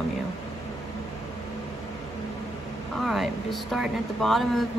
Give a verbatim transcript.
you. All right, just starting at the bottom of